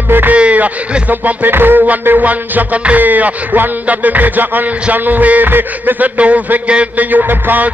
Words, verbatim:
Listen, pumping no one the one Jack and me. One that the major and John Whaley. Me said don't forget the youth them call